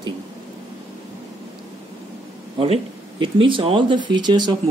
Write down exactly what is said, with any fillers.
thing. Alright, it means all the features of